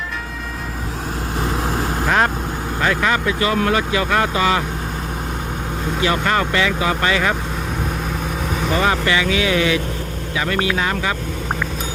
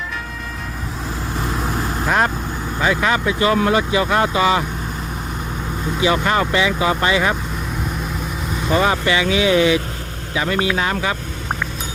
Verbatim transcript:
ครับไปครับไปชมรถเกี่ยวข้าวต่อเกี่ยวข้าวแปลงต่อไปครับเพราะว่าแปลงนี้จะไม่มีน้ำครับ